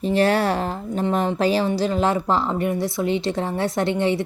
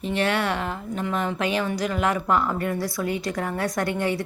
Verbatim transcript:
இங்கே நம்ம பையன் வந்து நல்லா இருப்பான் அப்படின்னு வந்து சொல்லிட்டு இருக்கிறாங்க. சரிங்க, இது